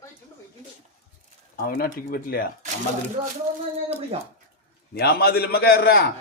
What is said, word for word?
അവനൊറ്റയ്ക്ക് പറ്റില്ല. നീ അമ്മ അതിലുമ്മ കയറാ.